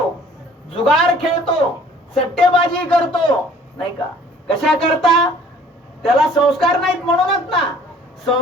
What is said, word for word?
जुगार खेळतो, सट्टेबाजी करतो, नाही का? कशा करता? त्याला संस्कार नाहीत म्हणूनच ना.